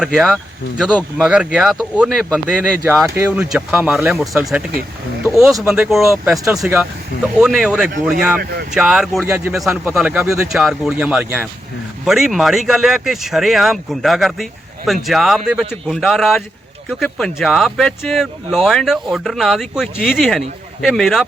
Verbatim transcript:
ਗਿਆ ਜਦੋਂ ਮਗਰ ਗਿਆ ਤਾਂ ਉਹਨੇ ਬੰਦੇ ਨੇ ਜਾ ਕੇ ਉਹਨੂੰ ਜੱਫਾ ਮਾਰ ਲਿਆ ਮੋਟਰਸਾਈਕਲ ਸੱਟ ਕੇ। ਤਾਂ ਉਸ ਬੰਦੇ ਕੋਲ ਪਿਸਟਲ ਸੀਗਾ ਤਾਂ ਉਹਨੇ ਉਹਦੇ ਗੋਲੀਆਂ ਚਾਰ ਗੋਲੀਆਂ ਜਿਵੇਂ ਸਾਨੂੰ ਪਤਾ ਲੱਗਾ ਵੀ ਉਹਦੇ ਚਾਰ ਗੋਲੀਆਂ ਮਾਰੀਆਂ। ਬੜੀ ਮਾੜੀ ਗੱਲ ਆ ਕਿ ਸ਼ਰੇਆਮ ਗੁੰਡਾਗਰਦੀ ਪੰਜਾਬ ਦੇ ਵਿੱਚ ਗੁੰਡਾ ਰਾਜ, ਕਿਉਂਕਿ ਪੰਜਾਬ ਵਿੱਚ ਲਾਅ ਐਂਡ ਆਰਡਰ ਨਾਂ ਦੀ ਕੋਈ ਚੀਜ਼ ਹੀ ਹੈ ਨਹੀਂ। ਇਹ ਮੇਰਾ